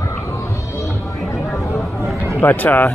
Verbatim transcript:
But uh,